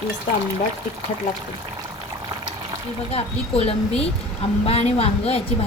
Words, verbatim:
मस्त आंबट तिखट लागते. हे बघा आपली कोलंबी, आंबा आणि वांग याची